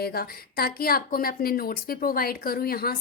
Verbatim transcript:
ताकि आपको मैं अपने नोट्स भी प्रोवाइड करूँ यहाँ